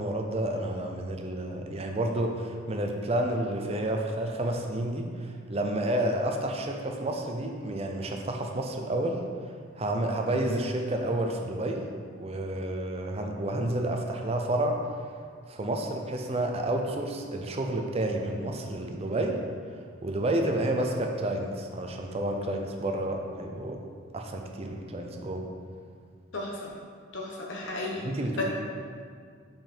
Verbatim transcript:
الحوارات ده انا من ال... يعني برضو من البلان اللي في هي في خلال خمس سنين دي، لما افتح شركه في مصر دي، يعني مش هفتحها في مصر الاول، هعمل هبيز الشركه الاول في دبي، وهن- وهنزل افتح لها فرع في مصر، بحيث ان انا اوت سورس الشغل بتاعي من مصر لدبي، ودبي تبقى هي ماسكه كلاينتس، علشان طبعا كلاينتس بره هيبقوا احسن كتير من كلاينتس جوه. تحفة تحفة، ده حقيقي. انت بتقولي